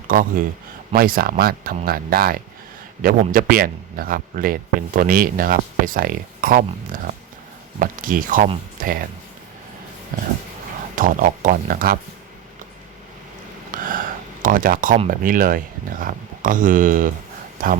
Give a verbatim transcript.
ก็คือไม่สามารถทำงานได้เดี๋ยวผมจะเปลี่ยนนะครับเรทเป็นตัวนี้นะครับไปใส่คอมนะครับบัตรกีคอมแทนถอดออกก่อนนะครับก็จะคอมแบบนี้เลยนะครับก็คือท